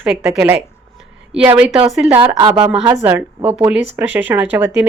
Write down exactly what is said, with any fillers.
व्यक्त केलाय। यावेळी तहसीलदार आबा महाजन व पोलीस प्रशासनाच्या वतीने